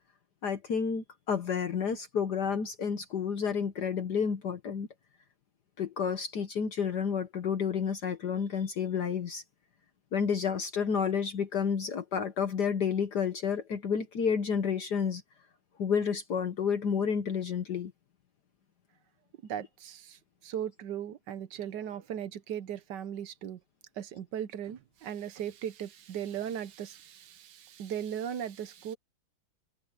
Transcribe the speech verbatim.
I think awareness programs in schools are incredibly important because teaching children what to do during a cyclone can save lives. When disaster knowledge becomes a part of their daily culture, it will create generations who will respond to it more intelligently. That's so true, and the children often educate their families too. A simple drill and a safety tip they learn at the s- they learn at the school